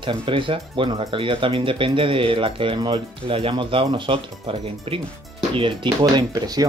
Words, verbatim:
esta empresa. Bueno, la calidad también depende de la que hemos, le hayamos dado nosotros para que imprima y del tipo de impresión.